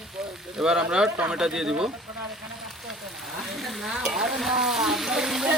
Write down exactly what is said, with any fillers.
এবার আমরা টমেটো দিয়ে দিব।